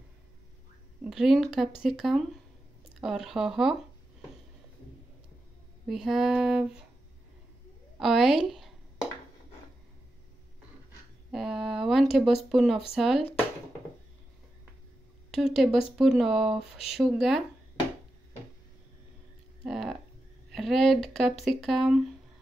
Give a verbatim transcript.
green capsicum or hoho. We have oil, uh, one tablespoon of salt, two tablespoons of sugar, uh, red capsicum,